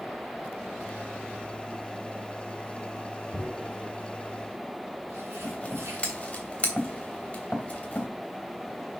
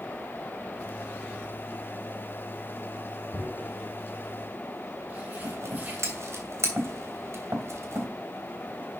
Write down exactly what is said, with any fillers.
(no speech)